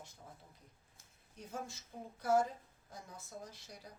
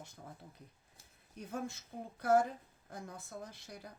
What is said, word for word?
Eles não andam aqui. E vamos colocar a nossa lancheira